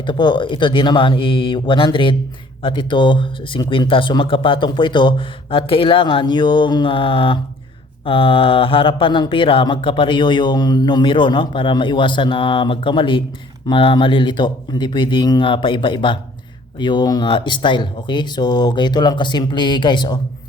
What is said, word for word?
Ito po, ito din naman i one hundred at ito fifty. So magkapatong po ito at kailangan yung uh, uh, harapan ng pira magkapareho yung numero, no, para maiwasan na magkamali, ma malilito. Hindi pwedeng uh, paiba-iba yung uh, style. Okay, so ganito lang kasimple guys, oh.